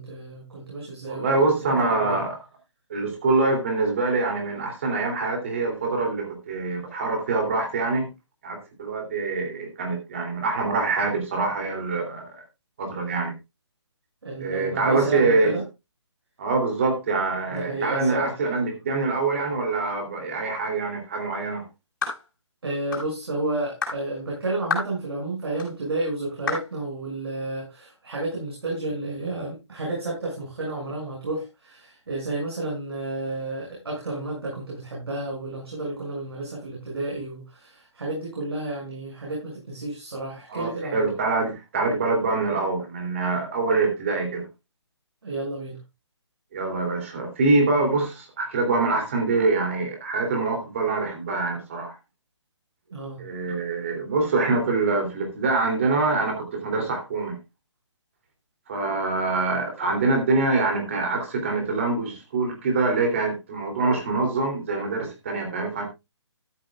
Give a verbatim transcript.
كنت ماشي إزاي والله بص انا السكول لايف بالنسبه لي يعني من احسن ايام حياتي، هي الفتره اللي كنت بتحرك فيها براحتي يعني. عكس دلوقتي كانت يعني من احلى مراحل حياتي بصراحه هي الفتره دي يعني. إيه، تعالى بس. المدرسة يعني وكده؟ اه بالظبط دي يعني، حقيقة تعالى عايز الصراحة. نبتدي من الاول يعني ولا ب- اي حاجه يعني في حاجه معينه. آه، بص هو آه، بتكلم عامة في العموم في أيام ابتدائي وذكرياتنا وال- والحاجات النوستالجيا اللي هي حاجات ثابتة في مخنا عمرها ما هتروح. آه، زي مثلا آه، أكتر مادة كنت بتحبها والأنشطة اللي كنا بنمارسها في الابتدائي والحاجات دي كلها، يعني حاجات ما تتنسيش الصراحة. احكيلي خلاص كده حلو، عنه. تعالى تعالى اجيبها لك بقى من الاول، من آه، اول الابتدائي كده. يلا بينا. يلا يا باشا، في بقى بص احكي لك بقى من احسن دي يعني حياه المواقف بقى اللي انا بحبها يعني بصراحه. اه. إيه، بص احنا في ال- في الابتدائي عندنا، انا كنت في مدرسه حكومي. ف... فعندنا الدنيا يعني كان عكس، كانت اللانجوج سكول كده اللي هي كانت الموضوع مش منظم زي المدارس التانية، فاهم؟